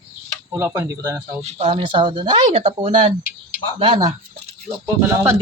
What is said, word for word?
Wala pa, hindi pa tayo nasahod. Pa kami nasahod doon. Ay, natapunan. Wala na. Wala pa. Wala pa.